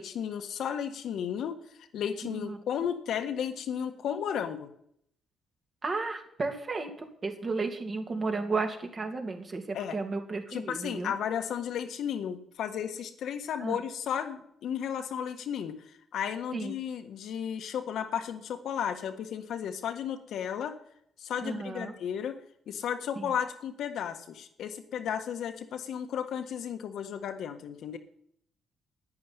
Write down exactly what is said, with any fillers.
Leitinho só leitinho, leitinho uhum. com Nutella e leitinho com morango. Ah, perfeito. Esse do leitinho com morango eu acho que casa bem. Não sei se é porque é, é o meu preferido. Tipo assim, viu? A variação de leitinho. Fazer esses três sabores ah. só em relação ao leitinho. Aí no de, de choco, na parte do chocolate, aí eu pensei em fazer só de Nutella, só de uhum. brigadeiro e só de chocolate Sim. com pedaços. Esse pedaços é tipo assim um crocantezinho que eu vou jogar dentro, entendeu?